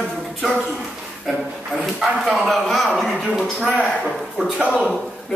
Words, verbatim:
from Kentucky, and, and I found out how you could give them a track or, or tell them